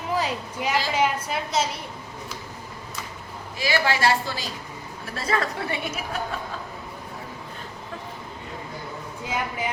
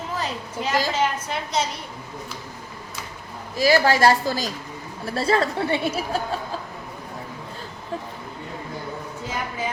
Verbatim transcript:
હોય જે આપણે આ સળગાવી એ ભાઈ દાસતો નહીં અને દજાડતો નહીં જે આપણે